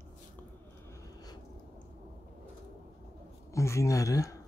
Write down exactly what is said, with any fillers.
winery.